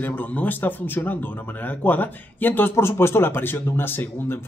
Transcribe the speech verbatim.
cerebro no está funcionando de una manera adecuada y entonces, por supuesto, la aparición de una segunda enfermedad